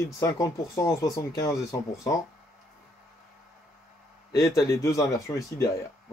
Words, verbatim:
cinquante pour cent, soixante-quinze et cent pour cent. Et tu as les deux inversions ici derrière.